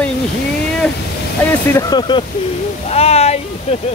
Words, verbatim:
in here. Are you see the? Hi.